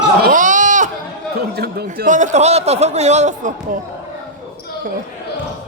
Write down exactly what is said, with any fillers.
와! 동점 동점. 화났다 화났다. 성근이 화났어. 어.